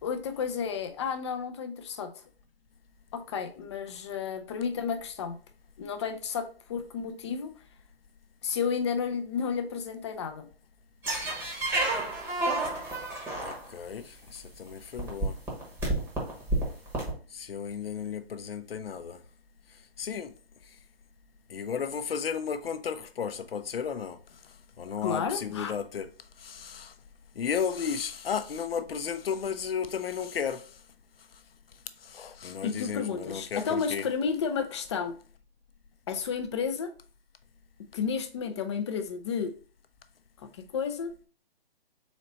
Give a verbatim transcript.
Outra coisa é, ah, não, não estou interessado. Ok, mas eh, permita-me a questão. Não estou interessado por que motivo se eu ainda não lhe, não lhe apresentei nada? Ok, essa também foi boa. Se eu ainda não lhe apresentei nada. Sim. E agora vou fazer uma contra-resposta, pode ser ou não? Ou não claro. Há possibilidade de ter? E ele diz, ah, não me apresentou, mas eu também não quero. E nós e dizemos, mas não quero então, porque... mas permita uma questão. A sua empresa, que neste momento é uma empresa de qualquer coisa,